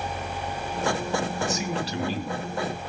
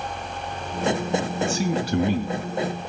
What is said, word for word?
It seemed to me